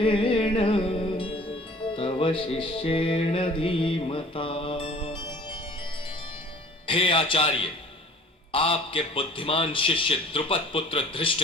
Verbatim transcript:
तव शिष्येण धीमता। हे आचार्य, आपके बुद्धिमान शिष्य द्रुपद पुत्र धृष्ट